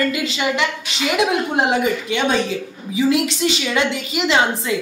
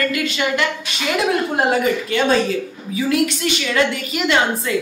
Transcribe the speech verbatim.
Printed shirt है, shade बिल्कुल अलग हटके है भाई, ये यूनिक सी शेड है, देखिए ध्यान से।